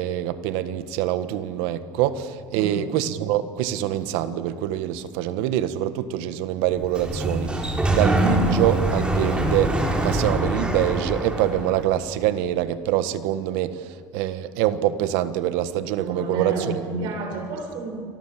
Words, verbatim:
appena inizia l'autunno, ecco, e questi sono, questi sono in saldo, per quello gliele sto facendo vedere, soprattutto ci sono in varie colorazioni, dal grigio al verde, passiamo per il beige, e poi abbiamo la classica nera, che però secondo me eh, è un po' pesante per la stagione come colorazione.